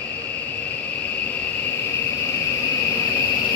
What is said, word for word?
(no speech)